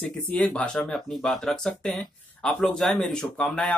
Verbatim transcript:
से किसी एक भाषा में अपनी बात रख सकते हैं। आप लोग जाएं, मेरी शुभकामनाएं।